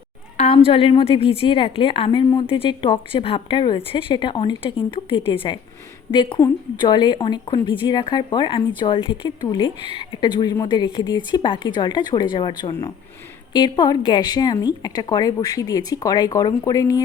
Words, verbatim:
আম জলের মধ্যে ভিজিয়ে রাখলে আমের মধ্যে যে টক যে ভাবটা রয়েছে সেটা অনেকটা কিন্তু কেটে যায়। দেখুন জলে অনেকক্ষণ ভিজিয়ে রাখার পর আমি জল থেকে তুলে একটা ঝুড়ির মধ্যে রেখে দিয়েছি বাকি জলটা ঝরে যাওয়ার জন্য। এরপর গ্যাসে আমি একটা কড়াই বসিয়ে দিয়েছি। কড়াই গরম করে নিয়ে